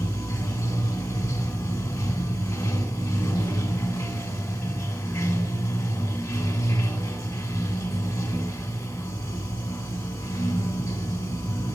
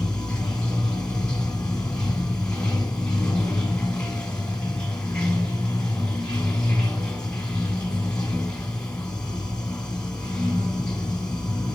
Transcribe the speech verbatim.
(no speech)